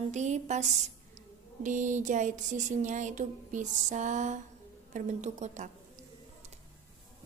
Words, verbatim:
Nanti pas dijahit sisinya itu bisa berbentuk kotak.